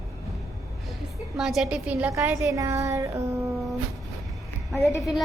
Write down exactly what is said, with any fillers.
माझ्या टिफिनला काय देणार? माझ्या टिफिनला